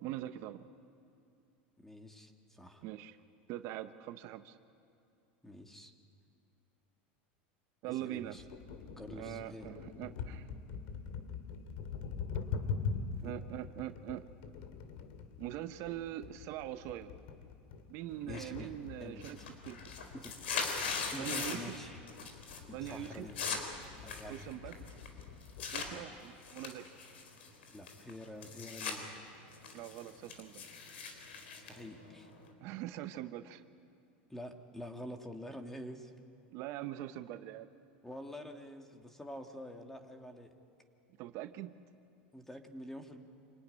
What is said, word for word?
منى زكي طبعا. ماشي صح. ماشي كده تعادل خمسة خمسة. ماشي يلا اسأل يا بينا. باشا. فكر لي في آه، سؤال. آه، آه، آه، آه، آه. مسلسل السبع وصايا مين ماشي مين شارك في البطولة؟ رانيا يوسف، ماشي رانيا صح. رانيا يوسف، يوسف. أيوة. هيثم بدر، يسرا، منى زكي. لا هي را- هي رانيا يوسف. لا غلط، سوسن مستحيل. بدر. سوسن بدر. لا لا غلط والله رانيا يوسف. لا يا عم سوسن بدر يا عم. والله رانيا يوسف ده السبع وصايا. لا عيب عليك. انت متأكد؟ متأكد مليون في المية.